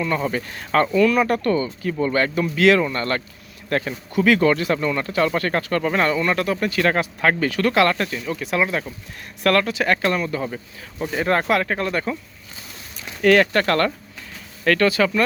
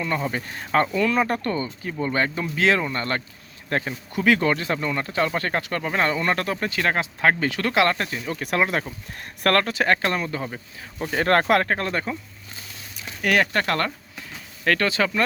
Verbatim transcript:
ওড়না হবে। আর ওড়নাটা তো কি বলবো, একদম বিয়ের ওড়না, লাইক দেখেন খুবই গর্জিয়াস। আপনি ওনাটা চারপাশে কাজ করা পাবেন। আর ওনাটা তো আপনি চিরা কাজ থাকবেই, শুধু কালারটা চেঞ্জ। ওকে, স্যালাডটা দেখো, স্যালাডটা হচ্ছে এক কালার মধ্যে হবে। ওকে, এটা রাখো। আরেকটা কালার দেখো, এই একটা কালার, এইটা হচ্ছে আপনার